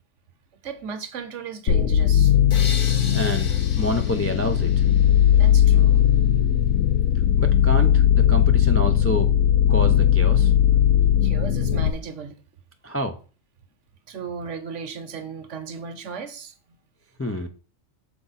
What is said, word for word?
That much control is dangerous. and monopoly allows it. That's true. But can't the competition also cause the chaos? Chaos is manageable How? through regulations and consumer choice. Hmm.